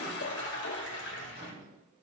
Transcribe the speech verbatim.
(no speech)